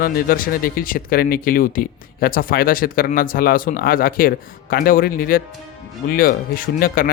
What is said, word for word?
निदर्शने देखील शेतकऱ्यांनी केली होती। याचा फायदा शेतकऱ्यांना झाला असून आज अखेर कांद्यावरील निर्यात मूल्य हे शून्य करण्यात